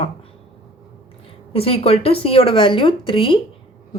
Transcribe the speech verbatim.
is equal to சியோட value three